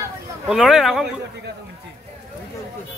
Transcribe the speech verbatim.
Lore,